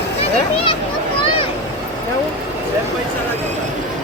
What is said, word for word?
É? Não. É,